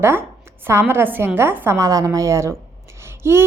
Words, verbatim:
సామరస్యంగా సమాధానమయ్యారు. ఈ